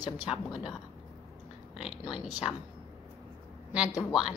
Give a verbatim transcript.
ช้ำๆกันด้วยค่ะหน่อยนี้ช้ำน่าจะหวาน